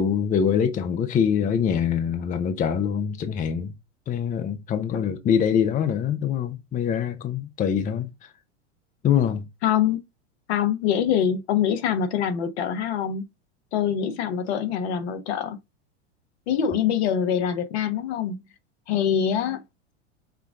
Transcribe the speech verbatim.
về quê lấy chồng có khi ở nhà làm nội trợ luôn chẳng hạn. Thế không có được đi đây đi đó nữa đúng không, may ra cũng tùy thôi đúng không. Không, không dễ gì, ông nghĩ sao mà tôi làm nội trợ hả ông? Tôi nghĩ sao mà tôi ở nhà tôi làm nội trợ? Ví dụ như bây giờ về làm Việt Nam đúng không, thì á,